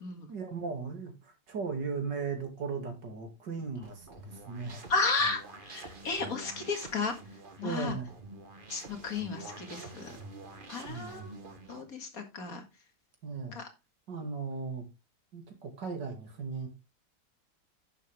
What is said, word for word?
いや、もう、超有名どころだと、クイーンは好きですね。え、お好きですか？わあ、ええ、私もクイーンは好きです。あら、そうでしたか。ええ、か、あの、結構海外に赴任